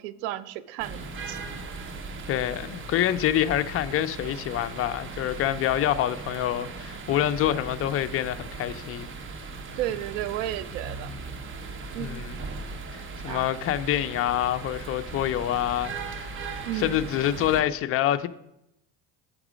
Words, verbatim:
可以坐上去看的武器。对，归根结底还是看跟谁一起玩吧，就是跟比较要好的朋友，无论做什么都会变得很开心。对对对，我也觉得。嗯。什么看电影啊，或者说桌游啊，嗯、甚至只是坐在一起聊聊天。